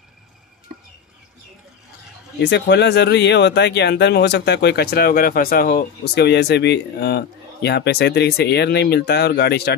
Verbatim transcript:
इसे खोलना ज़रूरी ये होता है कि अंदर में हो सकता है कोई कचरा वगैरह फंसा हो, उसके वजह से भी यहाँ पे सही तरीके से एयर नहीं मिलता है और गाड़ी स्टार्ट